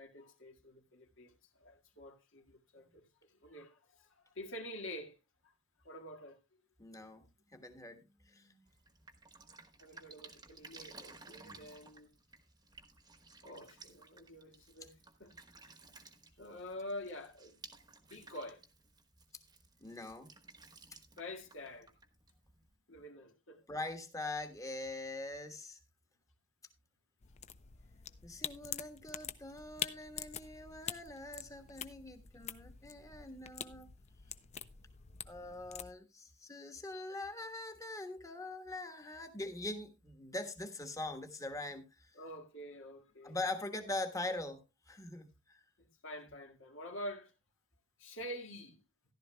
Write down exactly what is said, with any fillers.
United States or the Philippines. That's what she looks at us. Okay. Tiffany Lay. What about her? No, haven't heard. Haven't heard about Tiffany Lay. Okay, then. Oh shit, I'm gonna give it Uh, yeah. Decoy. No. Price tag. The winner. Price tag is... Simulan ko to, walang naniwala sa paligid ko. Eh ano? Uh, susulatan ko lahat. Y- y- that's that's the song. That's the rhyme. Okay, okay. But I forget the title. It's fine, fine, fine. What about Shay?